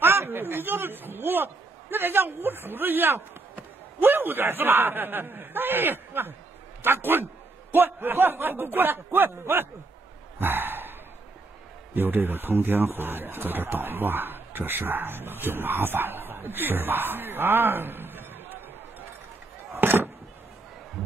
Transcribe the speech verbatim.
啊，你就是楚，那得像吴楚子一样威武点是吧？哎呀，咱滚，滚，滚，滚，滚，滚，滚！哎，有这个通天虎在这捣乱，这事就麻烦了，是吧？啊。